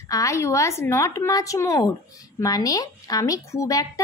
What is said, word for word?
I was not much more, माने आमी खूब एक